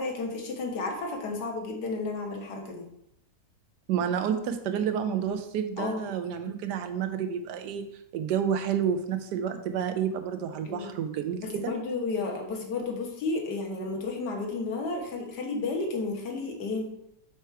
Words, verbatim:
كان في الشتا انت عارفة، فكان صعب جدا ان انا اعمل الحركة دي. ما انا قلت استغل بقى موضوع الصيف ده اه. ونعمله كده على المغرب، يبقى ايه الجو حلو، وفي نفس الوقت بقى ايه يبقى برضو على البحر وجميل بس كده. برضو يا بس برضو بصي، يعني لما تروحي مع الوادي المنور خلي, خلي بالك انه يخلي ايه